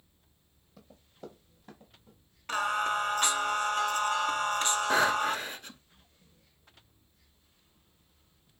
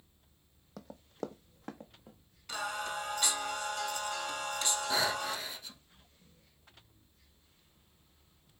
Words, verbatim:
(no speech)